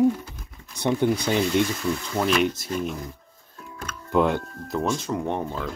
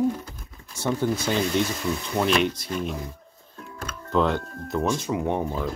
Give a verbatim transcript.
something saying these are from twenty eighteen, but the ones from Walmart